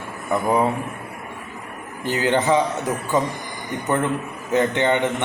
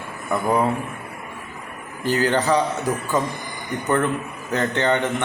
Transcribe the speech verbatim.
അപ്പം ഈ വിരഹ ദുഃഖം ഇപ്പോഴും വേട്ടയാടുന്ന